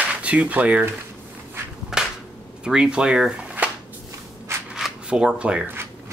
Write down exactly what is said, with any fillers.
two player, three player, four player.